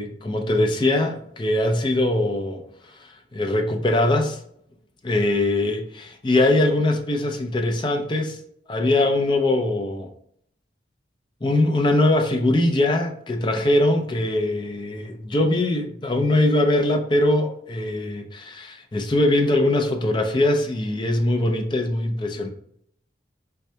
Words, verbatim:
como te decía, que han sido eh, recuperadas, eh, y hay algunas piezas interesantes. Había un nuevo, un- una nueva figurilla que trajeron que yo vi, aún no he ido a verla, pero eh, estuve viendo algunas fotografías y es muy bonita, es muy impresionante.